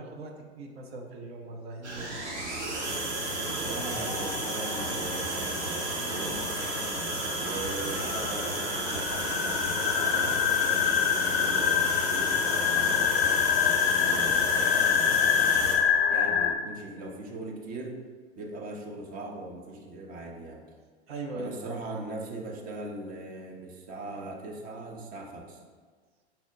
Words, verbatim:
وقت كبير مثلا في اليوم والله يعني بيكون شي- لو في شغل كتير بيبقى بقى الشغل صعب ومفيش كتير يبقى عادي يعني. ايوه انا ايوه. الصراحة عن نفسي بشتغل آه، من الساعة تسعة للساعة خمسة.